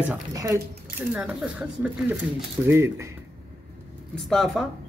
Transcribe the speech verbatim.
الحاج استنى انا باش خاص ما تكلفنيش. زيد مصطفى